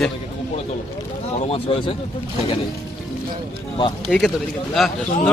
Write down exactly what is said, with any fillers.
বড় মাছ রয়েছে সেখানে। বাহ, এই কে তো সুন্দর।